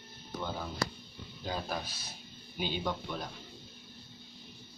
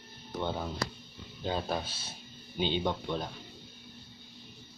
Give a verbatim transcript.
Tuarang gatas ni ibab wala.